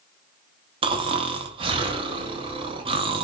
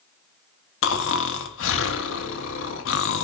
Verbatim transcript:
(no speech)